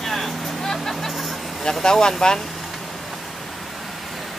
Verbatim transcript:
Ya ketahuan, Pan.